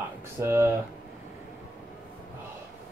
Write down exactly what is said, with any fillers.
Uh,